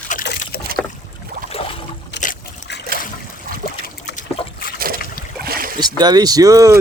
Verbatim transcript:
Isda vision.